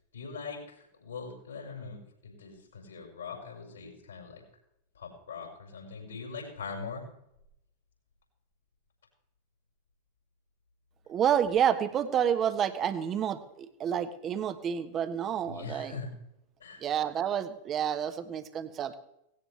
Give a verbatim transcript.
Do you like, well, I don't know if it is considered rock. I would say it's kind of like pop rock or something. Do you like Paramore? Well, yeah, people thought it was like an emo, like emo thing, but no, like yeah, that was yeah, that was a misconception.